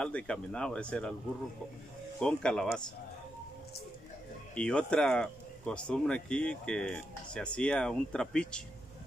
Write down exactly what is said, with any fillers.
Y caminaba, ese era el burro con, con calabaza. Y otra costumbre aquí que se hacía un trapiche.